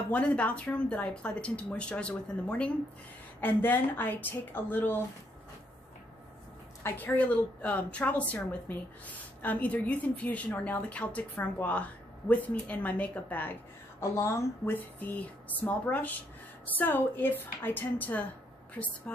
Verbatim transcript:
I have one in the bathroom that I apply the tinted moisturizer with in the morning, and then I take a little, I carry a little um, travel serum with me, um, either Youth Infusion or now the Celtic Framboise, with me in my makeup bag, along with the small brush. So if I tend to perspire